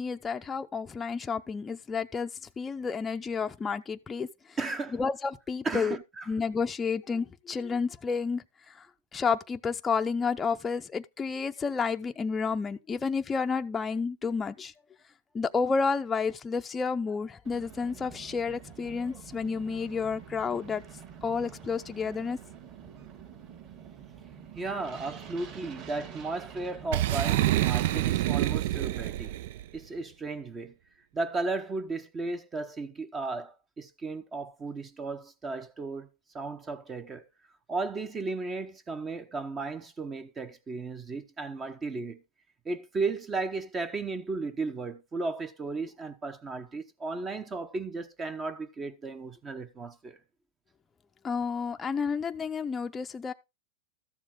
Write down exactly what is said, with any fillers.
is that how offline shopping is let us feel the energy of marketplace, the buzz of people negotiating, children's playing, shopkeepers calling out offers. It creates a lively environment, even if you are not buying too much. The overall vibes lifts your mood. There's a sense of shared experience when you meet your crowd that's all explores togetherness. Yeah, absolutely. The atmosphere of buying in market is almost therapeutic. It's a strange way. The colorful displays, the seek- uh, skin of food stalls, the store, sounds of chatter. All these eliminates com- combines to make the experience rich and multi-layered. It feels like stepping into little world full of stories and personalities. Online shopping just cannot be create the emotional atmosphere. Oh, and another thing I've noticed is that